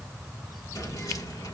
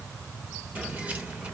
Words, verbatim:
(no speech)